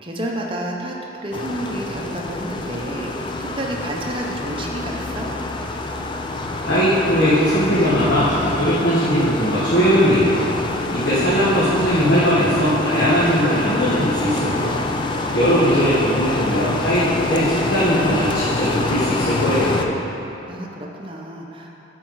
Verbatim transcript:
계절마다 타투풀의 생물이 다르다고 했는데 특별히 관찰하기 좋은 시기가 있어? 아이들에게 선물이 많아 교육한 시민들과 소외분이 이때 살랑과 선생님이 활발해서 다양한 생물을 나눠줄 수 있어요. 여러 계절의 경우는 아이들 때 색다른 문화를 직접 느낄 수 있을 거예요. 아, 그렇구나.